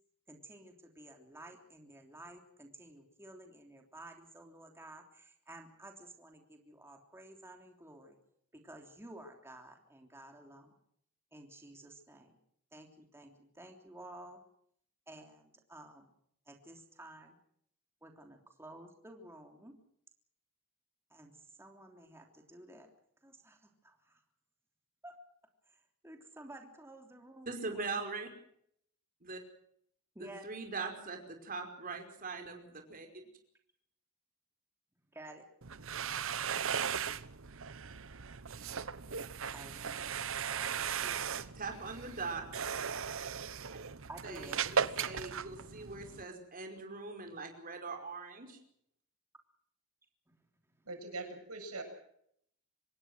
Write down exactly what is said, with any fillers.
Continue to be a light in their life, continue healing in their bodies, oh Lord God. And I just want to give you all praise, honor, and glory because you are God and God alone. In Jesus' name. Thank you, thank you, thank you all. And um, at this time, we're going to close the room. And someone may have to do that because I don't know how. Somebody close the room. Sister Valerie, the the yes. three dots at the top right side of the page. Got it. Tap on the dot. Say, say, you'll see where it says end room in like red or orange. But you got to push up.